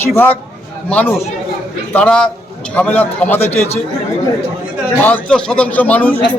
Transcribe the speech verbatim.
বেশিরভাগ মানুষ তারা ঝামেলা থামাতে চেয়েছে। পাঁচ দশ শতাংশ মানুষ